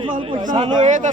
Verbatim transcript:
ਸਾਨੂੰ ਇਹ